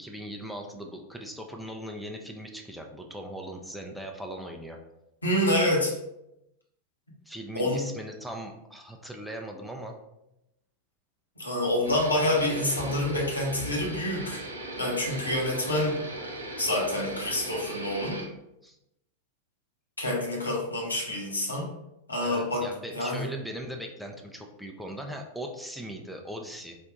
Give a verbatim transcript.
iki bin yirmi altıda bu Christopher Nolan'ın yeni filmi çıkacak. Bu Tom Holland, Zendaya falan oynuyor. Hmm, evet. Filmin On... ismini tam hatırlayamadım ama. Ha, ondan bayağı bir insanların beklentileri büyük. Yani çünkü yönetmen zaten Christopher Nolan. Kendini kanıtlamış bir insan. Aa, bak, ya be, yani... Şöyle benim de beklentim çok büyük ondan. Ha, Odyssey miydi? Odyssey.